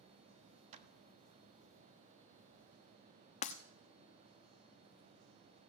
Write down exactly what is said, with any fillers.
(no speech)